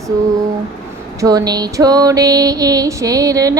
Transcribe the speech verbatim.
શું જોને છોડે એ શેરના